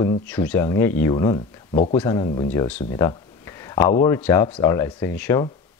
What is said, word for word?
주장의 이유는 먹고 사는 문제였습니다. Our jobs are essential